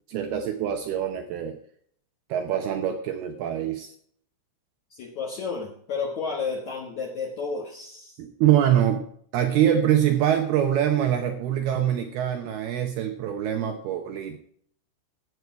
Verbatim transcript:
ciertas situaciones que están pasando aquí en mi país. Situaciones, pero ¿cuáles de, tan, de, de todas? Bueno, aquí el principal problema en la República Dominicana es el problema político.